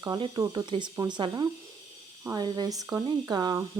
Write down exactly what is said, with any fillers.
వేసుకోవాలి. Two to three spoons అలా oil వేసుకొని ఇంకా